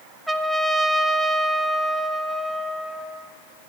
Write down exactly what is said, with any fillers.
(no speech)